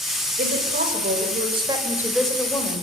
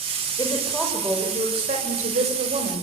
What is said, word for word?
Is it possible that you expect me to visit a woman